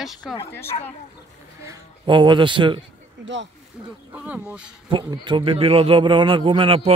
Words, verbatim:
Teško, teško. Ovo da se... Da, da, može. To bi bilo dobra ona gumena